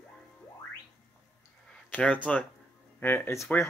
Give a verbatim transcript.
Carrots, like, it's way